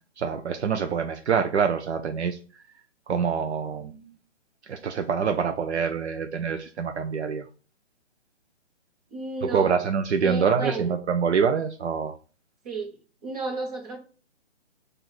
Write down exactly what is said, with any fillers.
O sea, esto no se puede mezclar, claro. O sea, tenéis como esto separado para poder eh, tener el sistema cambiario. ¿Tú No, cobras en un sitio en eh, dólares y en bueno, otro en bolívares? O... sí, no, nosotros